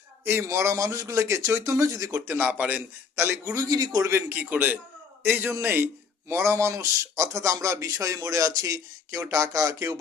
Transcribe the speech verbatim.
এই মরা মানুষগুলোকে চৈতন্য যদি করতে না পারেন তাহলে গুরুগিরি করবেন কি করে? এই জন্যেই মরা মানুষ অর্থাৎ আমরা বিষয়ে মরে আছি, কেউ টাকা, কেউ